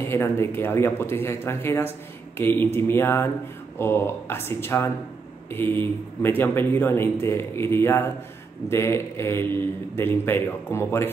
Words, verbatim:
eran de que había potencias extranjeras que intimidaban o acechaban y metían peligro en la integridad de el, del imperio, como por ejemplo